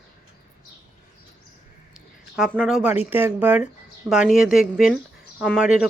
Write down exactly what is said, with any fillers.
আপনারাও বাড়িতে একবার বানিয়ে দেখবেন। আমার এরকম